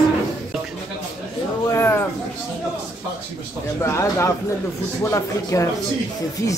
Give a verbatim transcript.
D'abord, عرفنا le football africain, c'est physique.